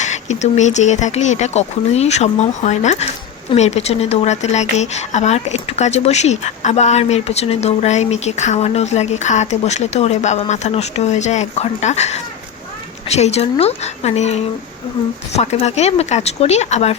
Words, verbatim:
কিন্তু মেয়ে জেগে থাকলে এটা কখনোই সম্ভব হয় না। মেয়ের পেছনে দৌড়াতে লাগে, আবার একটু কাজে বসি আবার মেয়ের পেছনে দৌড়াই, মেয়েকে খাওয়ানো লাগে, খাওয়াতে বসলে তো ওরে বাবা মাথা নষ্ট হয়ে যায় এক ঘন্টা। সেই জন্য মানে ফাঁকে ফাঁকে কাজ করি, আবার